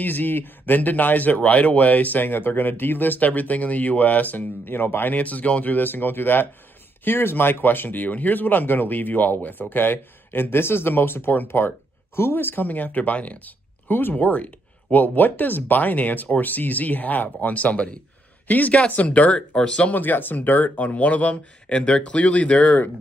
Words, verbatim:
easy, then denies it right away, saying that they're going to delist everything in the U S and, you know, Binance is going through this and going through that. Here's my question to you, and here's what I'm going to leave you all with, okay? And this is the most important part. Who is coming after Binance? Who's worried? Well, what does Binance or C Z have on somebody? He's got some dirt, or someone's got some dirt on one of them, and they're clearly they're